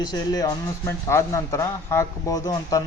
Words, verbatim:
ದಿಶೆಯಲ್ಲಿ ಅನೌನ್ಸ್ಮೆಂಟ್ ಆದ ನಂತರ ಹಾಕಬಹುದು ಅಂತ